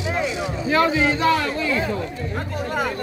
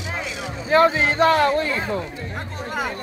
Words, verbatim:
Mi ha olvidado, hijo.